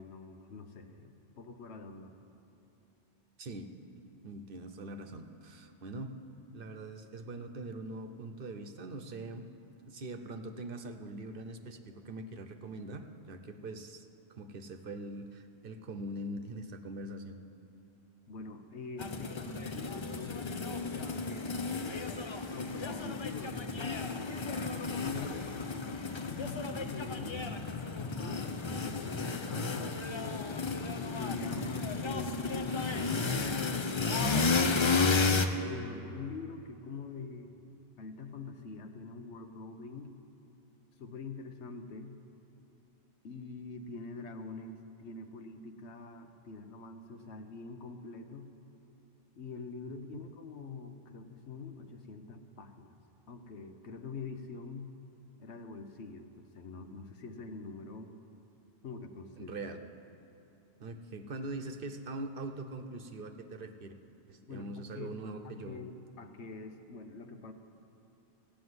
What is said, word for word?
no, no sé, un poco fuera de onda. Sí, tienes toda la razón. Bueno, la verdad es, es bueno tener un nuevo punto de vista. No sé si de pronto tengas algún libro en específico que me quieras recomendar, ya que pues como que ese fue el, el común en, en esta conversación. Bueno, eh, te recomendaría eh, Io sono vecchia Automata. maniera. Io sono vecchia maniera. Andiamo lentamente. Es un libro que es como de alta fantasía, tiene un world building súper interesante y tiene dragones, tiene política, tiene romance, o sea, es bien completo. Y el libro tiene como, creo que son ochocientas páginas, aunque creo que mi edición era de bolsillo, entonces no, no sé si ese es el número como que consigue. Real. Ok, cuando dices que es au- autoconclusivo, ¿a qué te refieres? Bueno, Digamos, a es algo que, nuevo a que yo... que, a que es, bueno, lo que pasa